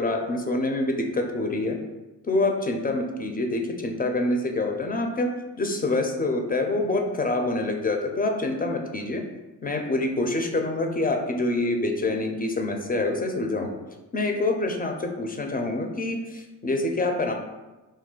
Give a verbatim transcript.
रात में सोने में भी दिक्कत हो रही है, तो आप चिंता मत कीजिए। देखिए, चिंता करने से क्या होता है ना, आपका जो स्वास्थ्य होता है वो बहुत खराब होने लग जाता है। तो आप चिंता मत कीजिए, मैं पूरी कोशिश करूंगा कि आपकी जो ये बेचैनी की समस्या है उसे सुलझाऊं। मैं एक और प्रश्न आपसे पूछना चाहूंगा कि जैसे कि आप आराम